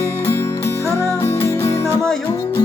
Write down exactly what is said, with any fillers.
사랑이 남아요.